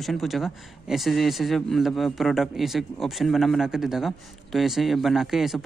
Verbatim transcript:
question पूछेगा ऐसे ऐसे जो मतलब प्रोडक्ट ऐसे ऑप्शन बना बना के दे देगा, तो ऐसे बना के ऐसे